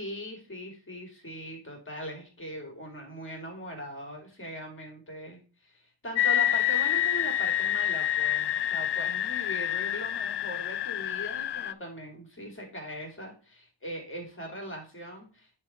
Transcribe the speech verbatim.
Sí, sí, sí, sí, total, es que uno es muy enamorado ciegamente. Tanto la parte buena como la parte mala, pues. O sea, puedes vivir lo mejor de tu vida, como también si se cae esa, eh, esa relación.